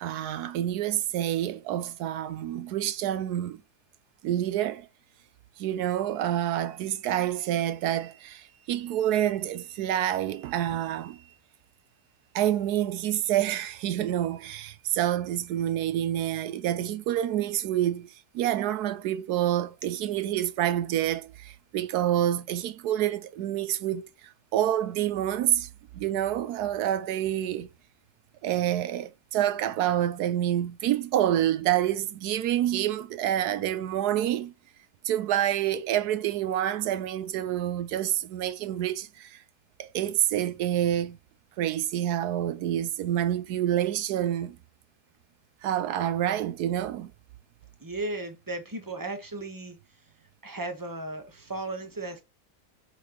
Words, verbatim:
uh, in U S A of um, Christian leader. You know, uh, this guy said that he couldn't fly. Um, I mean, he said, you know, so discriminating uh, that he couldn't mix with, yeah, normal people. He needed his private jet because he couldn't mix with all demons. You know how, how they uh, talk about, I mean, people that is giving him uh, their money to buy everything he wants. I mean, to just make him rich. It's uh, crazy how this manipulation have arrived, you know. Yeah, that people actually have uh fallen into that